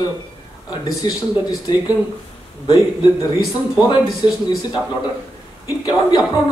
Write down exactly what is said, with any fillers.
a decision that is taken by the, the reason for a decision, is it uploaded? It cannot be uploaded.